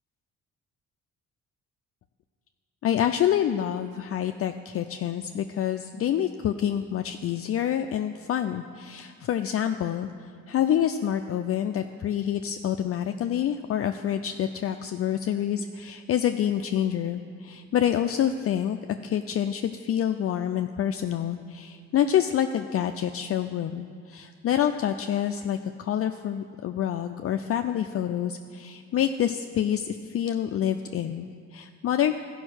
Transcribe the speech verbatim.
I actually love high tech kitchens because they make cooking much easier and fun. For example, having a smart oven that preheats automatically or a fridge that tracks groceries is a game changer. But I also think a kitchen should feel warm and personal, not just like a gadget showroom. Little touches like a colorful rug or family photos make the space feel lived in. Modern